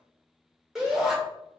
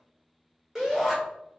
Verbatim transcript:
(no speech)